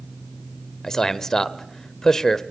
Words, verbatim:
I saw him stop, push her